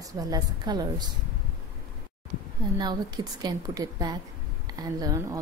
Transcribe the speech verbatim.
as well as the colors. And now the kids can put it back and learn all